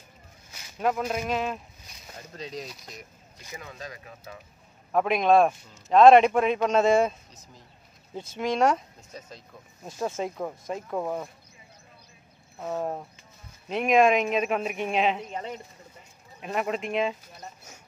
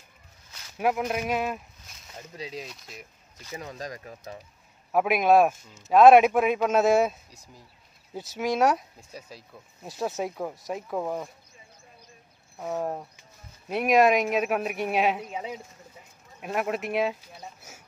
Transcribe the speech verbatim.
என்ன பண்ணுறீங்க? அடுப்பு ரெடி ஆயிடுச்சு, சிக்கன் வந்தால் வைக்க வைத்தான். அப்படிங்களா? யார் அடுப்பு ரெடி பண்ணது? இஸ்மி. It's Meena? Mister psycho. Mister psycho. Saikhowa? நீங்கள் யார் இங்கே எதுக்கு வந்திருக்கீங்க? இலை எடுத்து கொடுத்தேன். என்ன கொடுத்தீங்க? இலை.